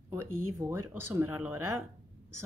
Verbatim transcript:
Og i vår- og sommerhalvåret